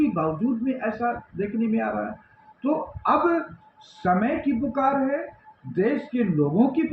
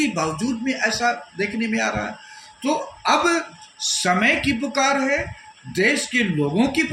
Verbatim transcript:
बावजूद में ऐसा देखने में आ रहा है। तो अब समय की पुकार है, देश के लोगों की